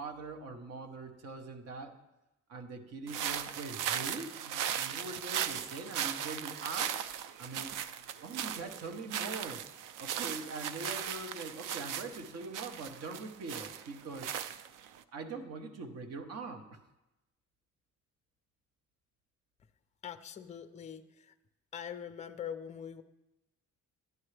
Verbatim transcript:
father or mother tells them that, and the kid is like, wait, really? You were doing the same and you didn't ask? I mean, oh my God, tell me more. Okay, and they are like, okay, I'm ready to tell you more, but don't repeat it because I don't want you to break your arm. Absolutely. I remember when we